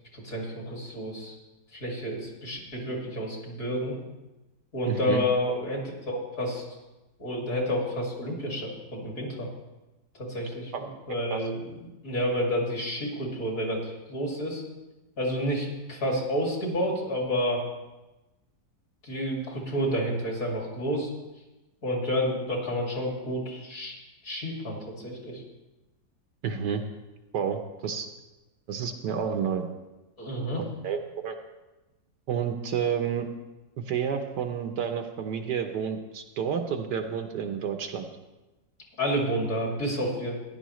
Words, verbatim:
Prozent von Ressorts Fläche ist, besteht wirklich aus Gebirgen. Und mhm. da hätte auch fast, oder da hätte auch fast Olympia stattgefunden im Winter. Tatsächlich. Weil, ja, weil da die Skikultur relativ groß ist. Also nicht krass ausgebaut, aber die Kultur dahinter ist einfach groß. Und ja, da kann man schon gut Skifahren tatsächlich. Mhm. Wow, das, das ist mir auch neu. Mhm. Okay. Und ähm, wer von deiner Familie wohnt dort und wer wohnt in Deutschland? Alle wohnen da, bis auf wir.